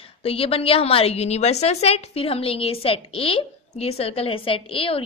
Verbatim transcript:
तो ये बन गया हमारा यूनिवर्सल सेट। फिर हम लेंगे सेट ए, ये सर्कल है सेट ए और